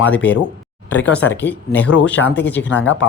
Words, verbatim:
మాది పేరు ట్రికోసర్కి నెహ్రూ శాంతికి చిహ్నంగా